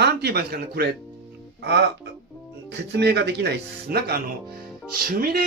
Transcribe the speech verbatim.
なんて言えばいいんですかね、これ、あ、説明ができないっす。なんかあの、シミュレ